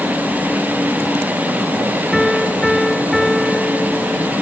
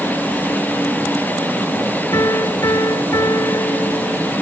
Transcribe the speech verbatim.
(no speech)